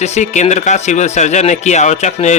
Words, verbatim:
किसी केंद्र का सिविल सर्जन ने किया औचक